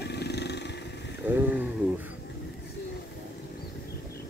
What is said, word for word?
Oh.